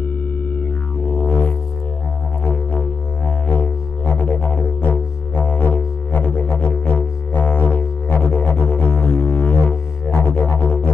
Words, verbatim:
(no speech)